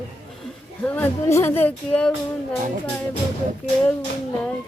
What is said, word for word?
আমার দুনিয়াতে কেউ নাই, ভাই বোন কেউ নাই।